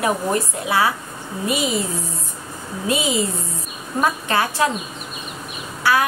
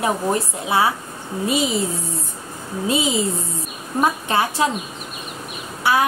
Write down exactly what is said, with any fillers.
Đầu gối sẽ là knees, knees. Mắt cá chân